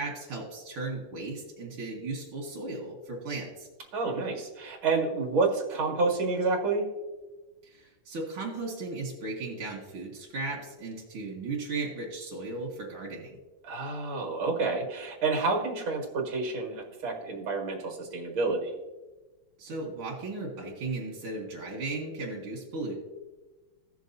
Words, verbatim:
Grass helps turn waste into useful soil for plants. Oh, nice. And what's composting exactly? So, composting is breaking down food scraps into nutrient rich soil for gardening. Oh, okay. And how can transportation affect environmental sustainability? So, walking or biking instead of driving can reduce pollution.